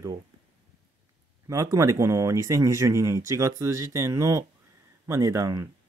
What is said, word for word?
ど、まあ、あくまでこのにせんにじゅうにねんいちがつ時点の、まあ、値段